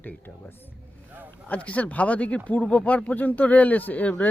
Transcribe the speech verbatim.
এইটা বাস। আজকে স্যার ভাবাদিঘির পূর্ব পাড় পর্যন্ত রেল